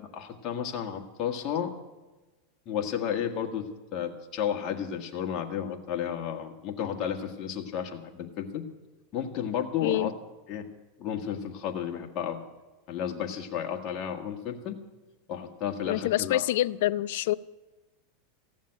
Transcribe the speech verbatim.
احطها مثلا على الطاسه واسيبها ايه برضو تت- تتشوح عادي زي الشاورما العاديه، واحط عليها ممكن احط عليها فلفل اسود شويه عشان بحب الفلفل. ممكن برضو اوكي. احط ايه قرون فلفل خضرا دي بحبها قوي، خليها سبايسي شويه، اقطع عليها قرون فلفل واحطها في الاخر بتبقى كده. سبايسي جدا مش شو.